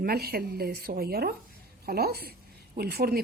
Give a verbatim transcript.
الملح الصغيره خلاص. والفرن